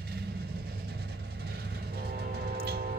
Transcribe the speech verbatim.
(no speech)